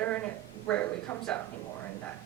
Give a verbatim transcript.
and it rarely comes out anymore, and that